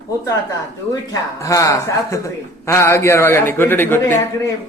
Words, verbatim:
હા હા અગિયાર વાગ્યાની ઘૂંટડી ઘૂંટડી